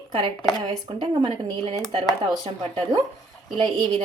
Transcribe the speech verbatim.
కరెక్ట్గా వేసుకుంటే ఇంకా మనకు నీళ్ళు అనేది తర్వాత అవసరం పట్టదు. ఇలా ఈ విధంగా